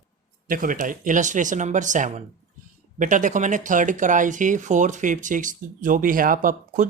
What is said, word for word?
देखो बेटा illustration number seven. बेटा देखो मैंने थर्ड कराई थी, फोर्थ फिफ्थ सिक्स जो भी है आप अब खुद